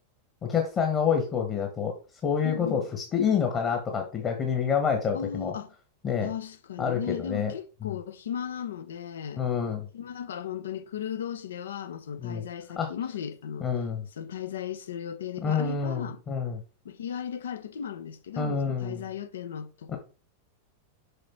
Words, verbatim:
お客さんが多い飛行機だと、そういうことってしていいのかなとかって逆に身構えちゃう時もああ、ね、確かあるけにね。でもどね。結構うん。暇なのうで、ん。暇だから本当にクルー同士では、まあ、その滞うん。在先、あ、もしあのうん。その滞在する予定うがあれば、ん。まうん。あ、日帰りで帰る時もあるんですけうど、その滞ん。在予定のとこ